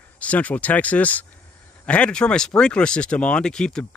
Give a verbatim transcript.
Central Texas. I had to turn my sprinkler system on to keep the